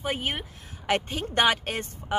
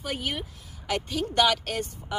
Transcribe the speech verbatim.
for you. I think that is uh,